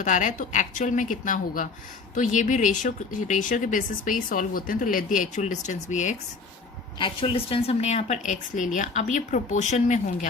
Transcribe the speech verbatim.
बता रहा है तो एक्चुअल में कितना होगा, तो ये भी रेशियो रेशियो के बेसिस पे ही सॉल्व होते हैं। तो let the actual distance B x, actual distance हमने यहाँ पर एक्स ले लिया। अब ये प्रोपोर्शन में होंगे,